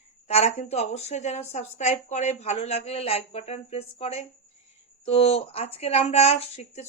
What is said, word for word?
তারা কিন্তু অবশ্যই যেন সাবস্ক্রাইব করে, ভালো লাগলে লাইক বাটন প্রেস করে। তো আজকের আমরা শিখতে